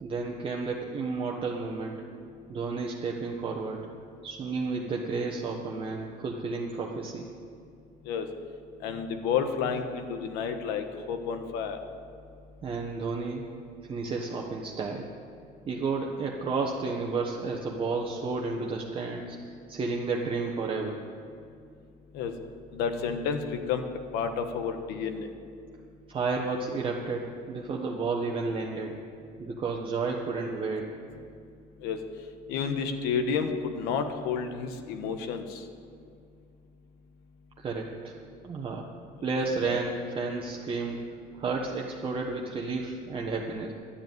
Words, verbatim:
Then came that immortal moment, Dhoni stepping forward, swinging with the grace of a man fulfilling prophecy. Yes, and the ball flying into the night like hope on fire. And Dhoni finishes off in style, echoed across the universe as the ball soared into the stands, sealing the dream forever. Yes, that sentence become a part of our D N A. Fireworks erupted before the ball even landed because joy couldn't wait. Yes, even the stadium could not hold his emotions. Correct. Uh, Players ran, fans screamed, hearts exploded with relief and happiness.